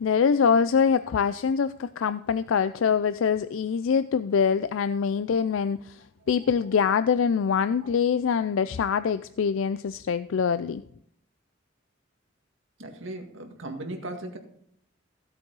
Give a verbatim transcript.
There is also a question of the company culture, which is easier to build and maintain when people gather in one place and share the experiences regularly. Actually, uh, company culture can